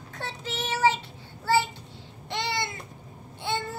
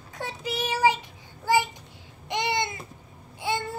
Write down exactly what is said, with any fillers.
could be like like in in